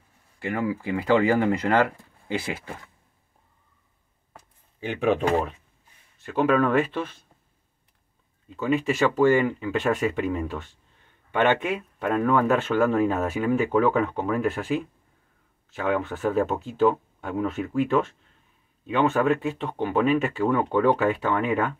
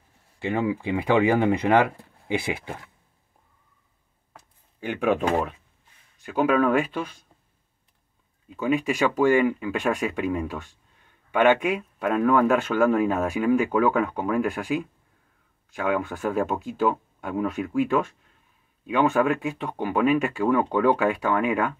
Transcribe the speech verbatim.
que, no, que me estaba olvidando de mencionar es esto. El protoboard. Se compra uno de estos y con este ya pueden empezar a hacer experimentos. ¿Para qué? Para no andar soldando ni nada. Simplemente colocan los componentes así. Ya vamos a hacer de a poquito algunos circuitos. Y vamos a ver que estos componentes que uno coloca de esta manera